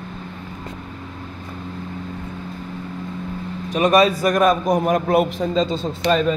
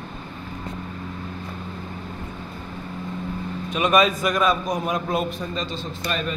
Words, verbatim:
चलो गाइस, अगर आपको हमारा ब्लॉग पसंद है तो सब्सक्राइब है।